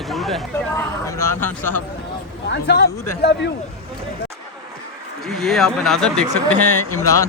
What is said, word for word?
इमरान खान साहब मौजूद है जी। ये आप मनाज़र देख सकते हैं, इमरान